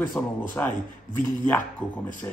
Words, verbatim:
Questo non lo sai, vigliacco come sei.